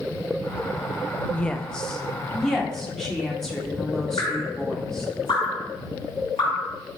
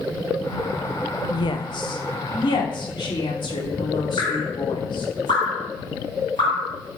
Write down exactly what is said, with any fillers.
Yes, yes, she answered in a low, sweet voice.